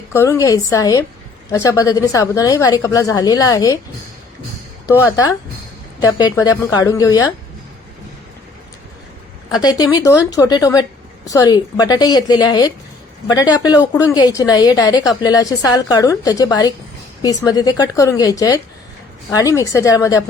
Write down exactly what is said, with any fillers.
करून घ्यायचा आहे। अशा पद्धतीने साबुदाणाही बारीक आपला झालेला आहे, तो आता त्या प्लेटमध्ये आपण काढून घेऊया। आता इथे मी दोन छोटे टोमॅटो सॉरी बटाटे घेतलेले आहेत। बटाटे आपल्याला उकडून घ्यायचे नाहीये, डायरेक्ट आपल्याला अशी साल काढून त्याचे बारीक पीसमध्ये ते कट करून घ्यायचे आहेत आणि मिक्सर जारमध्ये आपण